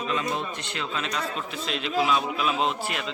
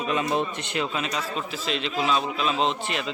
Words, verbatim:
কালাম বাউচ্চি সে ওখানে কাজ করতেছে। এই যে খুলনা আবুল কালাম বাউচ্চি।